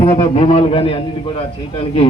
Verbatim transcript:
భీమాలు కానీ అన్నిటి కూడా చేయడానికి